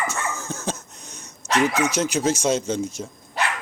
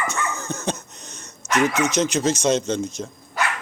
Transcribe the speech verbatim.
Durup dururken köpek sahiplendik ya.